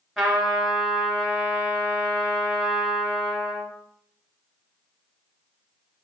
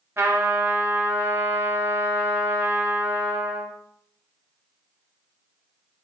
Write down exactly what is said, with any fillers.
(no speech)